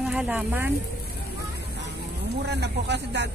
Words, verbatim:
Halaman. Mura na po kasi dati.